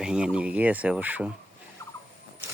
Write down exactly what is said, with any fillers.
ভেঙে নিয়ে গিয়েছে অবশ্য।